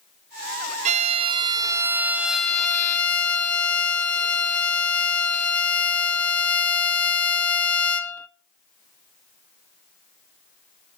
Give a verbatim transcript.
(no speech)